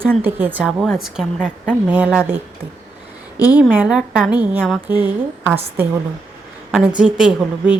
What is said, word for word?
এখান থেকে যাব আজকে আমরা একটা মেলা দেখতে। এই মেলার টানেই আমাকে আসতে হলো, মানে যেতে হলো, বেরিয়ে